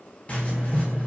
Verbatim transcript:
(no speech)